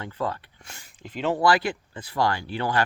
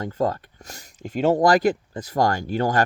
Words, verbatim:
fuck. If you don't like it, that's fine. You don't have